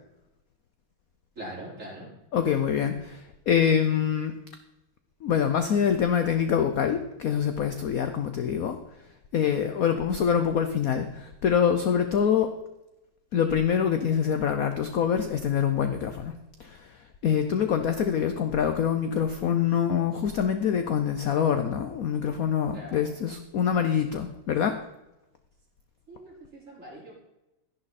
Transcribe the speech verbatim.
Claro, claro. Ok, muy bien. Em, bueno, más allá del tema de técnica vocal, que eso se puede estudiar, como te digo, eh, o lo podemos tocar un poco al final, pero sobre todo, lo primero que tienes que hacer para grabar tus covers es tener un buen micrófono. Eh, tú me contaste que te habías comprado, creo, un micrófono justamente de condensador, ¿no? Un micrófono de Claro. estos, un amarillito, ¿verdad? Sí, no sé si es amarillo.